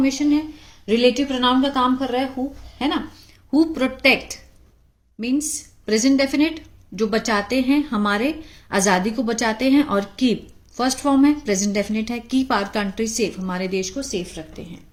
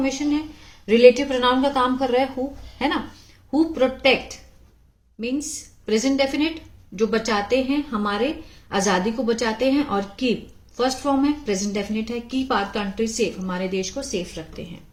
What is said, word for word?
Formation है, relative pronoun का काम कर रहा है हु, है ना। Who protect means present definite, जो बचाते हैं, हमारे आजादी को बचाते हैं। और कीप फर्स्ट फॉर्म है, प्रेजेंट डेफिनेट है, कीप आवर कंट्री सेफ, हमारे देश को सेफ रखते हैं।